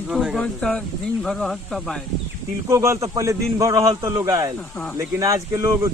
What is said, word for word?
दिन भर रहल तब आए, तिलको गल तो पहले दिन भर रहल तो लोग आये, लेकिन आज के लोग